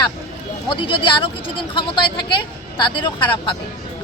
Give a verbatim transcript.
মোদি যদি আরও কিছুদিন ক্ষমতায় থাকে তাদেরও খারাপ হবে।